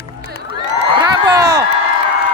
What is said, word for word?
Brawo!